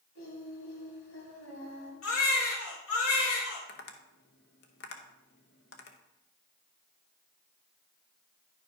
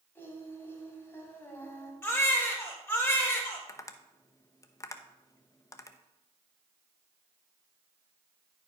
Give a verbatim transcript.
(no speech)